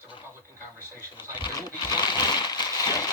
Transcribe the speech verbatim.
to Republican conversations like there will be.